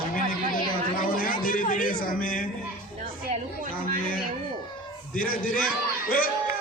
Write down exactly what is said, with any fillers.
સામેની બાજુ ચલાવો ને ધીરે ધીરે સામે સામે ધીરે ધીરે